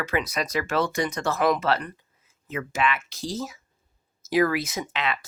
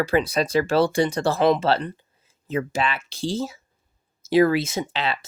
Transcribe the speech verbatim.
fingerprint sensor built into the home button, your back key, your recent apps,